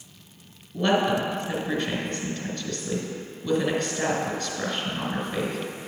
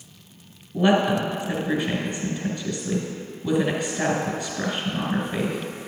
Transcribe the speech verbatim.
"Let them," said Virginia sententiously, with an ecstatic expression on her face.